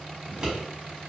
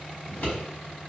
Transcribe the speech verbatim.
(no speech)